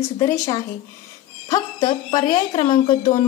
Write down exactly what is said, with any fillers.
सुधारेश आहे. फक्त पर्याय क्रमांक दोन